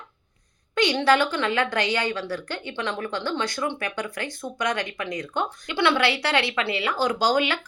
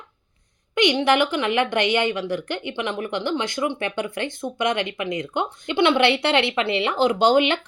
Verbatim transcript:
இப்போ இந்த அளவுக்கு நல்லா ட்ரை ஆகி வந்திருக்கு. இப்போ நம்மளுக்கு வந்து மஷ்ரூம் பெப்பர் ஃப்ரை சூப்பராக ரெடி பண்ணியிருக்கோம். இப்போ நம்ம ரைத்தா ரெடி பண்ணிடலாம். ஒரு பவுலில்